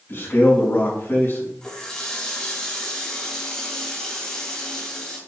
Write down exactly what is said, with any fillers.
To scale the rock face,